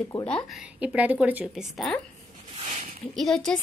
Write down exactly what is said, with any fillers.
కూడా ఇప్పుడు అది కూడా చూపిస్తా. ఇది వచ్చేసి